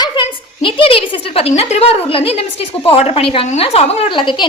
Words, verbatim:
Friends, Nithya தேவி sister பாத்தீங்கன்னா திருவாரூர்ல இருந்து இந்த மிஸ்ட்ரி ஸ்கூப் ஆர்டர் பண்ணிருக்காங்க. சோ அவங்களோட லக்குக்கு